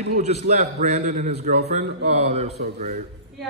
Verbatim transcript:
People who just left, Brandon and his girlfriend. Oh, they're so great. Yeah.